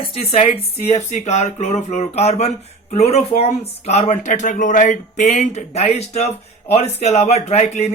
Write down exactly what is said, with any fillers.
pesticide C F C car chlorofluorocarbon, chloroform carbon tetrachloride, paint, die stuff और इसके अलावा dry cleaning